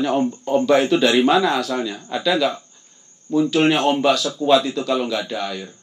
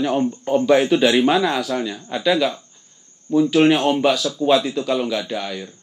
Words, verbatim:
Ombak itu dari mana asalnya? Ada nggak munculnya ombak sekuat itu kalau nggak ada air?